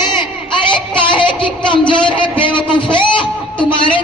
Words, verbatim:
अरे काहे की कमजोर है बेवकूफो, तुम्हारे